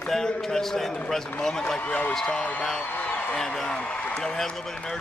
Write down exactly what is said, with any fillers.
That, try to stay in the present moment like we always talk about. And, um, you know, we had a little bit of nerves.